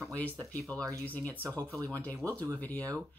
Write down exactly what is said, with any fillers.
ways that people are using it. So hopefully one day we'll do a video